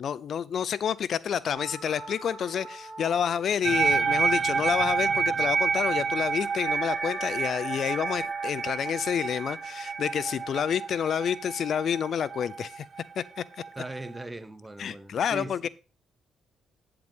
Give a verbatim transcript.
No, no, no sé cómo explicarte la trama. Y si te la explico, entonces ya la vas a ver y, eh, mejor dicho, no la vas a ver porque te la voy a contar o ya tú la viste y no me la cuentas. Y, a- y ahí vamos a entrar en ese dilema de que si tú la viste, no la viste, si la vi, no me la cuentes. Está bien, está bien. Bueno, bueno. Claro, Sí, sí. porque